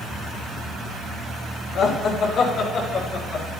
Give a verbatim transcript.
Ha ha ha ha ha ha ha.